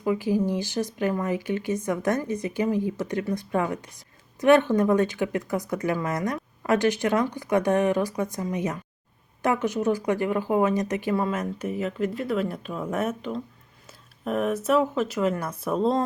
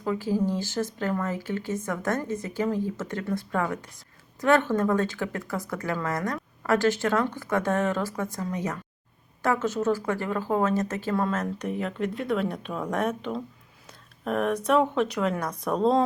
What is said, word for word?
спокійніше сприймає кількість завдань, із якими їй потрібно справитися. Зверху невеличка підказка для мене, адже щоранку складаю розклад саме я. Також у розкладі враховані такі моменти, як відвідування туалету, заохочувальна солома,